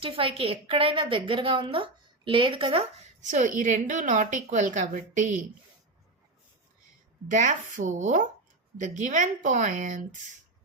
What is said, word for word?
Fifty ఫైవ్కి ఎక్కడైనా దగ్గరగా ఉందో లేదు కదా. సో ఈ రెండు నాట్ ఈక్వల్ కాబట్టి therefore the given points